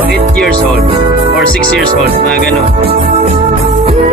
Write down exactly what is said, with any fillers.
eight years old or six years old, mga ganon.